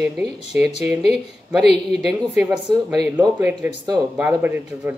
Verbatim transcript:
చేయండి, షేర్ చేయండి. మరి ఈ డెంగ్యూ ఫీవర్స్ మరి లో ప్లేట్లెట్స్తో బాధపడేటటువంటి